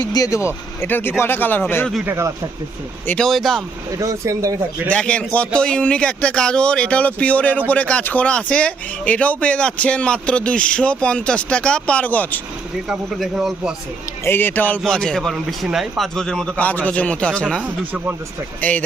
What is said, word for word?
দিয়ে দেবো। এটার কি কয়টা কালার হবে? এটারও দুইটা কালার থাকতেছে। এটাও এই দাম? এটাও সেম দামে থাকবে। দেখেন কত ইউনিক একটা কাজর, এটা হলো পিওরের উপরে কাজ করা আছে। এটাও পেয়ে যাচ্ছেন মাত্র দুইশো পঞ্চাশ টাকা পার গজ। এই কাপড়টা দেখেন অল্প আছে, এই যে এটা অল্প আছে, বেশি নাই, পাঁচ গজের মতো কাপড়, পাঁচ গজের মতো আছে না, দুইশো পঞ্চাশ টাকা। এই